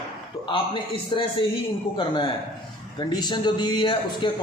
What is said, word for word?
तो आपने इस तरह से ही इनको करना है। कंडीशन जो दी हुई है उसके